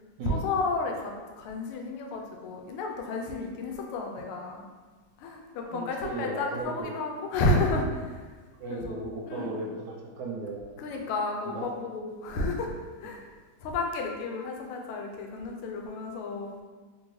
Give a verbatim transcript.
음. 소설에 관심이 생겨가지고 옛날부터 관심이 있긴 했었잖아 내가. 몇 번 깔짝깔짝 써보기도 하고. 그래서 오빠 보고 작가인데. 그니까 오빠 보고 서방계 느낌으로 살짝살짝 이렇게 건전지를 보면서